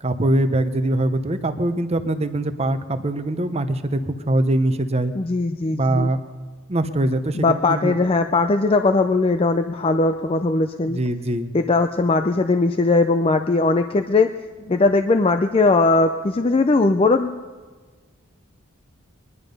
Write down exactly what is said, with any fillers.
কাপড়ের ব্যাগ যদি ব্যবহার করতে পারি, কাপড় কিন্তু আপনার দেখবেন যে পাট কাপড়গুলো কিন্তু মাটির সাথে খুব সহজেই মিশে যায় জি, জি, বা জি। নষ্ট হয়ে যায়। তো বা সেক্ষেত্রে পাটের কিন্তু হ্যাঁ, পাটের যেটা কথা বললেন এটা অনেক ভালো একটা কথা বলেছেন। জি, জি। এটা হচ্ছে মাটির সাথে মিশে যায় এবং মাটি অনেক ক্ষেত্রে এটা দেখবেন মাটিকে আ কিছু, কিছু ক্ষেত্রে উর্বরও